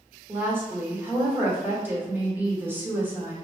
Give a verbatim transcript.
Lastly, however effective may be the suicide